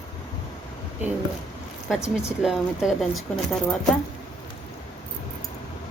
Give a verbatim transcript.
పచ్చిమిర్చి ఇట్లా మెత్తగా దంచుకున్న తర్వాత